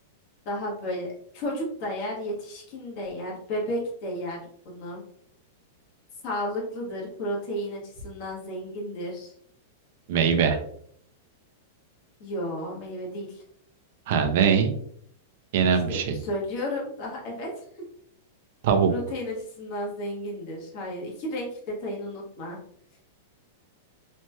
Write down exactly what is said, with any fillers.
Daha böyle çocuk da yer, yetişkin de yer, bebek de yer bunu. Sağlıklıdır, protein açısından zengindir. Meyve. Yo, meyve değil. Ha ne? Yenen bir İşte şey. söylüyorum daha evet. Tavuk. Protein açısından zengindir. Hayır, iki renk detayını unutma.